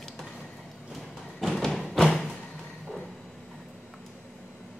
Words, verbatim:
(no speech)